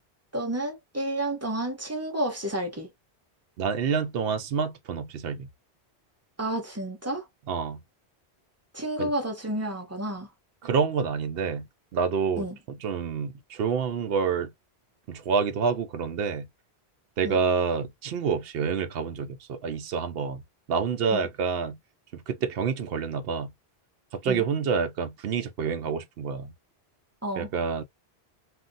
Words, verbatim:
또는 일 년 동안 친구 없이 살기. 난 일 년 동안 스마트폰 없이 살기. 아, 진짜? 어. 그, 친구가 더 중요하구나. 그런 건 아닌데 나도 응, 좀 조용한 걸 좀 좋아하기도 하고 그런데 응, 내가 친구 없이 여행을 가본 적이 없어. 아, 있어 한 번. 나 혼자 응, 약간 좀 그때 병이 좀 걸렸나 봐. 갑자기 응, 혼자 약간 분위기 잡고 여행 가고 싶은 거야. 어, 약간